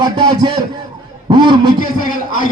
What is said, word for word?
வட்டாட்சியர் ஊர் முக்கியஸ்தர்கள்